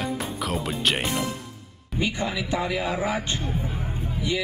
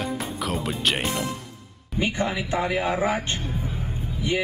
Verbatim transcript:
Cobra Janum. Mikani Taria Raj.